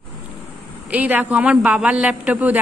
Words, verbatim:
এই দেখো আমার বাবার ল্যাপটপেও